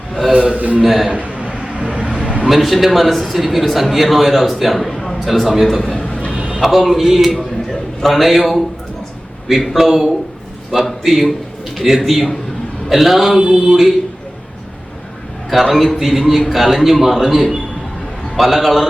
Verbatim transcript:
പിന്നെ മനുഷ്യന്റെ മനസ്സ് ശരിക്കും ഒരു സങ്കീർണമായ ഒരു അവസ്ഥയാണ് ചില സമയത്തൊക്കെ. അപ്പം ഈ പ്രണയവും വിപ്ലവവും ഭക്തിയും രതിയും എല്ലാം കൂടി കറങ്ങി തിരിഞ്ഞ് കലഞ്ഞ് മറിഞ്ഞ് പല കളർ